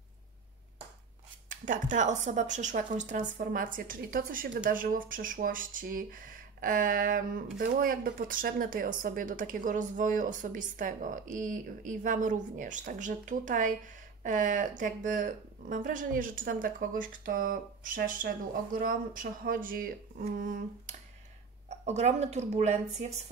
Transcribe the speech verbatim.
Tak, ta osoba przeszła jakąś transformację, czyli to, co się wydarzyło w przeszłości, było jakby potrzebne tej osobie do takiego rozwoju osobistego i, i Wam również. Także tutaj jakby mam wrażenie, że czytam dla kogoś, kto przeszedł ogrom, przechodzi um, ogromne turbulencje w swoim